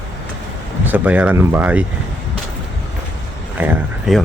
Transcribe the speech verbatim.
sa bayaran ng bahay. Kaya ayun,